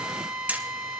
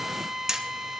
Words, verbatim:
(no speech)